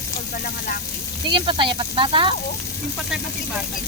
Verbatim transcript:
All ba lang lalaki? Sige, patay pati bata, oh. Yung patay pati bata.